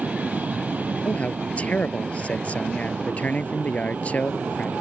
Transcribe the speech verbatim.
Oh, how terrible, said Sonia, returning from the yard chilled and frightened.